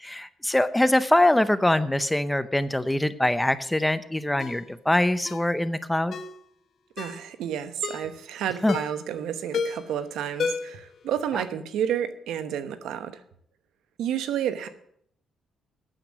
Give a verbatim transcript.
So, has a file ever gone missing or been deleted by accident, either on your device or in the cloud? Uh, yes, I've had Huh. files go missing a couple of times, both on my computer and in the cloud. Usually it ha-